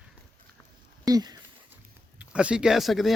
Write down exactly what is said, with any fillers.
ਅਸੀਂ ਕਹਿ ਸਕਦੇ